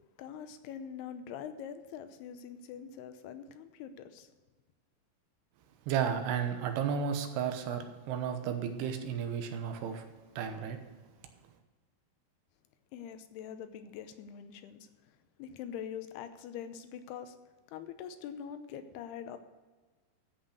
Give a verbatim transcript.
Cars can now drive themselves using sensors and computers. Yeah, and autonomous cars are one of the biggest innovation of our time, right? Yes, they are the biggest inventions. They can reduce accidents because computers do not get tired of